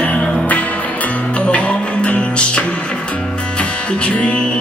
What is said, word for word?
down along Main Street. The dream